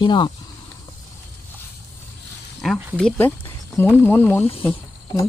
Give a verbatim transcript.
พี่น้องเอาบิดเบิ้งหมุนหมุนหมุนนี่หมุน